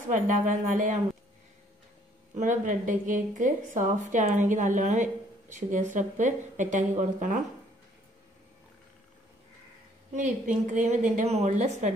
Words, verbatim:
Spread ആക്കാൻ എന്നാലേ നമ്മുടെ ബ്രെഡ് കേക്ക് സോഫ്റ്റ് ആണെങ്കിൽ നല്ലോണം ഷുഗർ സിറപ്പ് വെറ്റാക്കി കൊടുക്കണം. ഇനി വിപ്പിംഗ് ക്രീം ഇതിൻ്റെ മുകളിൽ സ്പ്രെഡ്